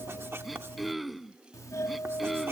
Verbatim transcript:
(no speech)